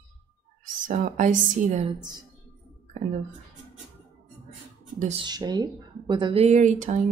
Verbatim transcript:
So I see that it's kind of this shape with a very tiny